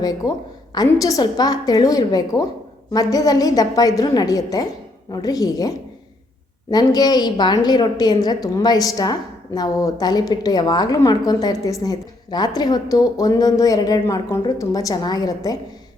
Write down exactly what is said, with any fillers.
ಬೇಕು. ಅಂಚು ಸ್ವಲ್ಪ ತೆಳು ಇರಬೇಕು, ಮಧ್ಯದಲ್ಲಿ ದಪ್ಪ ಇದ್ದರೂ ನಡೆಯುತ್ತೆ. ನೋಡಿರಿ ಹೀಗೆ. ನನಗೆ ಈ ಬಾಣಲಿ ರೊಟ್ಟಿ ಅಂದರೆ ತುಂಬ ಇಷ್ಟ. ನಾವು ತಾಲಿಪಿಟ್ಟು ಯಾವಾಗಲೂ ಮಾಡ್ಕೊತಾ ಇರ್ತೀವಿ ಸ್ನೇಹಿತರೆ. ರಾತ್ರಿ ಹೊತ್ತು ಒಂದೊಂದು ಎರಡೆರಡು ಮಾಡಿಕೊಂಡ್ರು ತುಂಬ ಚೆನ್ನಾಗಿರುತ್ತೆ.